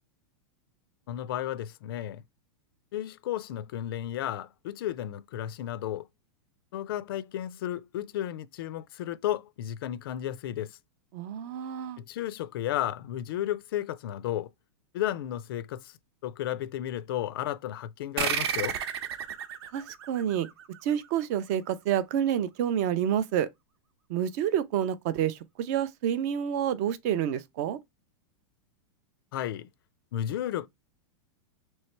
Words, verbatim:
その場合はですね、宇宙飛行士の訓練や宇宙での暮らしなど、人が体験する宇宙に注目すると身近に感じやすいです。宇ああ、宙食や無重力生活など、普段の生活と比べてみると新たな発見がありますよ。確かに宇宙飛行士の生活や訓練に興味あります。無重力の中で食事や睡眠はどうしているんですか？はい。無重力